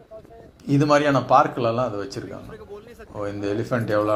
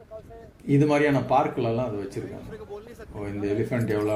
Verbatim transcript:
இது மாதிரியான பார்க்கிலலாம் அது வச்சுருக்காங்க. ஓ, இந்த எலிஃபெண்ட் எவ்வளோ